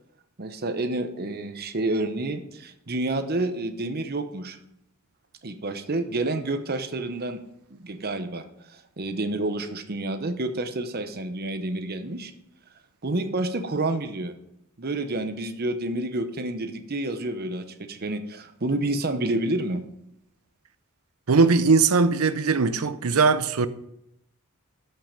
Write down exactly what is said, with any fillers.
Mesela en e, şey örneği, dünyada e, demir yokmuş ilk başta. Gelen gök taşlarından g- galiba e, demir oluşmuş dünyada. Gök taşları sayesinde dünyaya demir gelmiş. Bunu ilk başta Kur'an biliyor. Böyle diyor, yani biz diyor demiri gökten indirdik diye yazıyor böyle açık açık. Hani bunu bir insan bilebilir mi? Bunu bir insan bilebilir mi? Çok güzel bir soru.